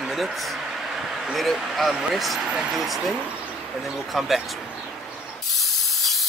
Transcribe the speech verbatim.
minutes, let it um, rest and do its thing, and then we'll come back to it.